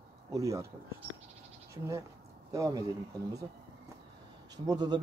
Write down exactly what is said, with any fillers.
oluyor arkadaşlar. Şimdi devam edelim konumuza. Şimdi burada da